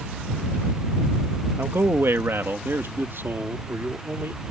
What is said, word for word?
Now go away, Rattle. There's good soul, for you'll only